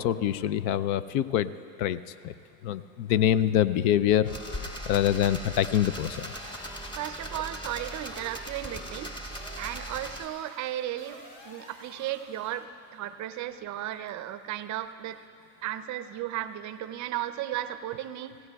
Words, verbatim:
household usually have a few quiet traits, like you know they name the behavior rather than attacking the person. First of all, sorry to interrupt you in between, and also I really mm, appreciate your thought process, your uh, kind of the answers you have given to me, and also you are supporting me